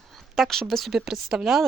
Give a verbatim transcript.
Так, щоб ви собі представляли,